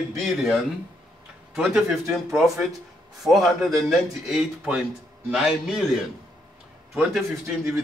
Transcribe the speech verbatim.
billion, twenty fifteen profit four hundred ninety-eight point nine million, twenty fifteen dividend